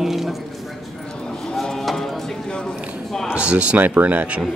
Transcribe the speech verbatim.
This is a sniper in action.